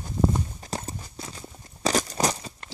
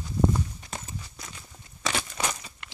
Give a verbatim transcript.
(no speech)